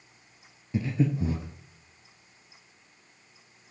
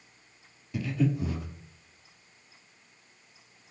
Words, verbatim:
(no speech)